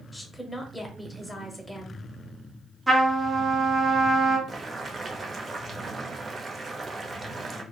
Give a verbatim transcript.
She could not yet meet his eyes again.